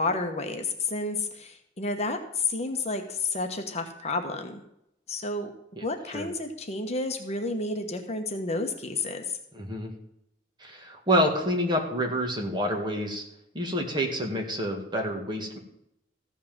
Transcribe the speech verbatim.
waterways since, you know, that seems like such a tough problem. So, Yeah, what sure. kinds of changes really made a difference in those cases? hmm Well, cleaning up rivers and waterways usually takes a mix of better waste